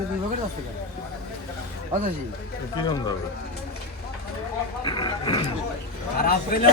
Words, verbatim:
আর